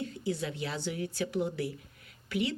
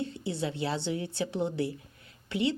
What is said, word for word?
і зав'язуються плоди. Плід